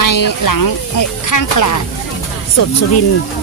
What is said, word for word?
หลังข้างตลาดสดสุรินทร์